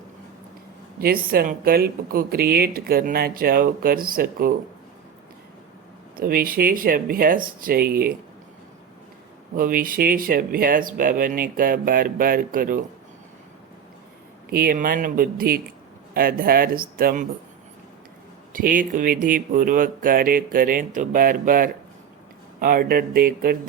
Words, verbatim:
जिस संकल्प को क्रिएट करना चाहो कर सको तो विशेष अभ्यास चाहिए। वो विशेष अभ्यास बाबा ने कहा बार बार करो कि ये मन बुद्धि आधार स्तंभ ठीक विधि पूर्वक कार्य करें तो बार बार ऑर्डर देकर